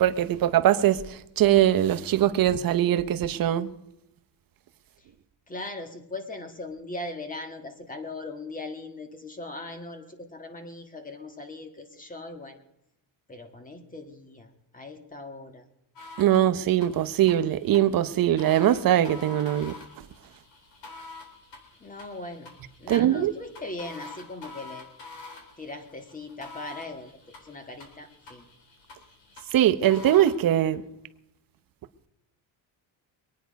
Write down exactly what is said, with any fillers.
Porque tipo, capaz es, che, los chicos quieren salir, qué sé yo. Claro, si fuese, no sé, un día de verano que hace calor, o un día lindo y qué sé yo, ay no, los chicos están re manija, queremos salir, qué sé yo, y bueno. Pero con este día, a esta hora. No, sí, imposible, imposible. Además sabe que tengo novio. No, bueno. No, no, estuviste bien, así como que le tiraste cita para y bueno, te puso una carita, fin. Sí, el tema es que